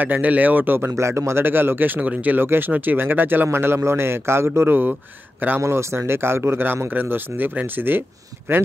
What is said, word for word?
Flat అండి, layout open plot. మొదటగా location గురించి, లొకేషన్ వచ్చి వెంకటాచలం మండలంలోనే కాగటూరు గ్రామంలో వస్తుందండి. కాగటూరు గ్రామం క్రింద వస్తుంది ఫ్రెండ్స్ ఇది. ఫ్రెండ్స్